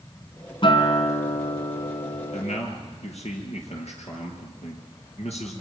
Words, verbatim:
And now you see Ethan is triumphantly Missus